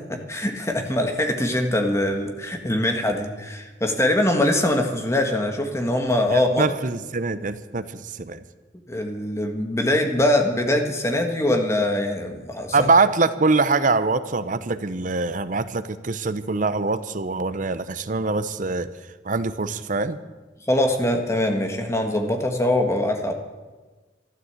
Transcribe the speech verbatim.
ما لحقتش انت ال- ال- المنحه دي. بس تقريبا هم لسه ما نفذوهاش. انا شفت ان هم اه هتنفذ هم السنة دي، هتتنفذ السنة دي. ال- بدايه بقى بدايه السنه دي ولا يعني صح؟ هبعت لك كل حاجة على الواتس، وهبعت لك ال... هبعت لك القصة دي كلها على الواتس وهوريها لك، عشان أنا بس آه، عندي كورس، فاهم. خلاص، ما تمام ماشي، احنا هنظبطها سوا وببعتها.